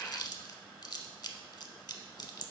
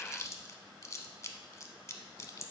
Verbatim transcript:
(no speech)